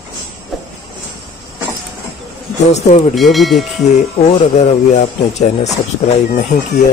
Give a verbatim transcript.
दोस्तों वीडियो भी देखिए और अगर अभी आपने चैनल सब्सक्राइब नहीं किया